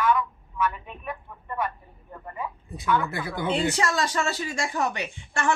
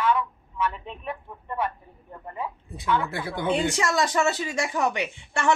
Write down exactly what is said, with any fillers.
ইনশাআল্লাহ দেখা তো হবে, ইনশাআল্লাহ সরাসরি দেখা হবে। তাহলে